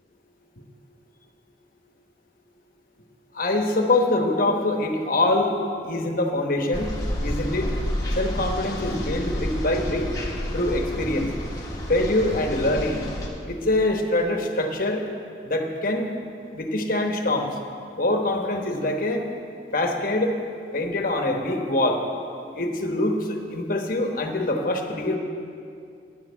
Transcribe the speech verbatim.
I suppose the root of it all is in the foundation, isn't it? Self confidence is built brick by brick through experience, failure, and learning. It's a studded structure that can withstand storms. Overconfidence is like a cascade painted on a weak wall. It looks impressive until the first real